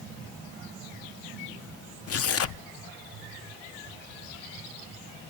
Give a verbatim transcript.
(no speech)